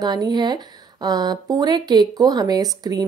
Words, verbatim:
लगानी है। आ, पूरे केक को हमें इस क्रीम